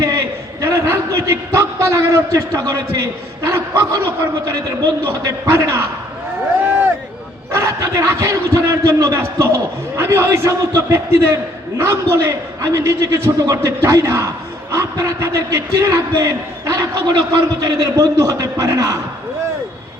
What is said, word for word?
যারা রাজনৈতিক তকমা লাগানোর চেষ্টা করেছে তারা কখনো কর্মচারীদের বন্ধু হতে পারে না। তারা তাদের আখের গুছানোর জন্য ব্যস্ত। আমি ওই সমস্ত ব্যক্তিদের নাম বলে আমি নিজেকে ছোট করতে চাই না। আপনারা তাদেরকে চিনে রাখবেন, তারা কখনো কর্মচারীদের বন্ধু হতে পারে না।